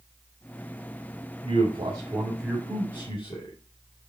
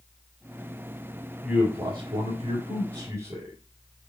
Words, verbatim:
You have lost one of your boots, you say.